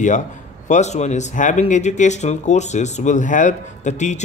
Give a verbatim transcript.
First one is having educational courses will help the teacher